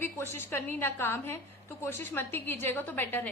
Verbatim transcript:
भी कोशिश करनी नाकाम है तो कोशिश मत ही कीजिएगा तो बेटर है।